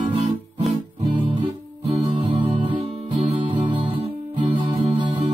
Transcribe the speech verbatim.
(no speech)